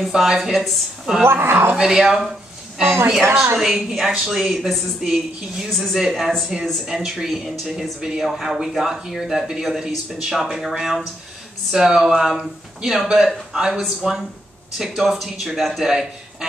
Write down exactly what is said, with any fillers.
Five hits um, wow. on the video, and oh he God. actually, he actually, this is the, he uses it as his entry into his video, How We Got Here, that video that he's been shopping around. So, um, you know, but I was one ticked off teacher that day.